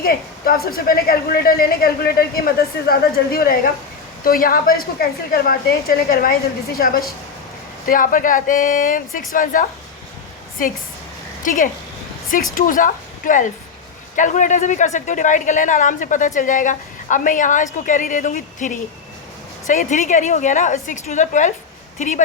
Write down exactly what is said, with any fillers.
ठीक है। तो आप सबसे पहले कैलकुलेटर ले लें, कैलकुलेटर की मदद से ज़्यादा जल्दी हो रहेगा। तो यहाँ पर इसको कैंसिल करवाते हैं, चले करवाएं जल्दी से, शाबाश। तो यहाँ पर कराते हैं सिक्स वन ज़ा सिक्स, ठीक है, सिक्स टू ज़ा ट्वेल्व। कैलकुलेटर से भी कर सकते हो, डिवाइड कर लेना, आराम से पता चल जाएगा। अब मैं यहाँ इसको कैरी दे दूँगी थ्री, सही है, थ्री कैरी हो गया ना, सिक्स टू ज़ा ट्वेल्व, थ्री